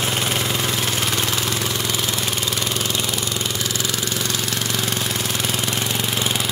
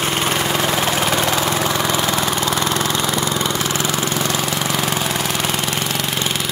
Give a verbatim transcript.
(no speech)